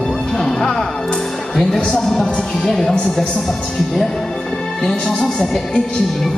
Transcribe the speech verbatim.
Il y a une version un peu particulière, et dans cette version particulière, il y a une chanson qui s'appelle Équilibre.